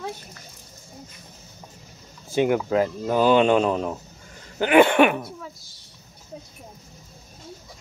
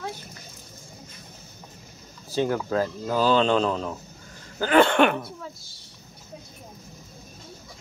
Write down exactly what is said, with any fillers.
Gingerbread. No, no, no, no. Too much. Too much